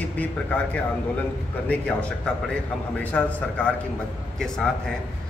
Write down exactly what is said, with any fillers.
किसी भी प्रकार के आंदोलन करने की आवश्यकता पड़े, हम हमेशा सरकार की मदद के साथ हैं।